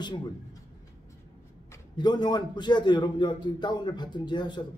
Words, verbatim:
보신 분 이런 영화는 보셔야 돼요. 여러분 다운을 받든지 하셔도